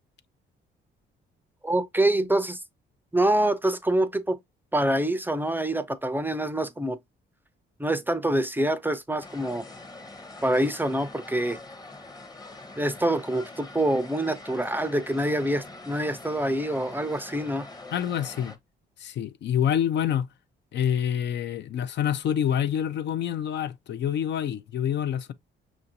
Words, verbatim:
Ok, entonces, no, entonces como un tipo paraíso, ¿no? Ir a Patagonia no es más como, no es tanto desierto, es más como paraíso, ¿no? Porque es todo como tipo muy natural, de que nadie había, nadie ha estado ahí o algo así, ¿no? Algo así, sí. Igual, bueno, eh, la zona sur igual yo lo recomiendo harto. Yo vivo ahí, yo vivo en la zona.